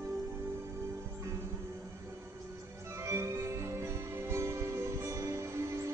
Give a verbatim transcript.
(no speech)